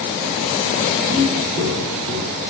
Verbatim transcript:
(no speech)